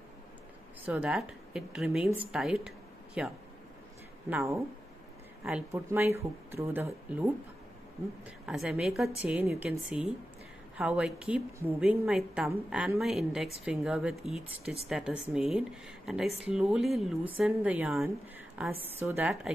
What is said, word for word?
so that it remains tight here. Now I'll put my hook through the loop. As I make a chain, you can see how I keep moving my thumb and my index finger with each stitch that is made, and I slowly loosen the yarn as so that I